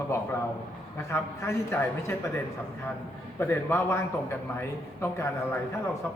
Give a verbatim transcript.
มาบอกเรานะครับค่าใช้จ่ายไม่ใช่ประเด็นสำคัญประเด็นว่าว่างตรงกันไหมต้องการอะไรถ้าเราซัพ